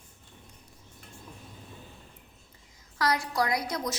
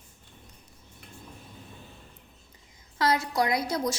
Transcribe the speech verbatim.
আর কড়াইটা বসে